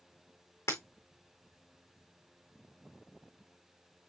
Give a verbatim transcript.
(no speech)